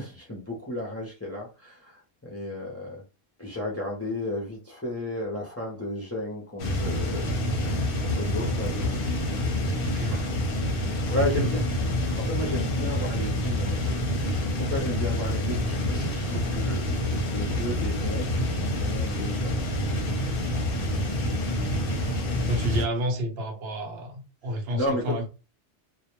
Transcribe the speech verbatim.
J'aime beaucoup la rage qu'elle a. Et euh, puis j'ai regardé euh, vite fait la fin de Geng contre l'autre. Ouais, j'aime bien. En fait, moi j'aime bien voir les films. Pourquoi j'aime bien voir les films? Le jeu des bons. Quand tu dis avant, c'est par rapport à... en référence non, mais quand...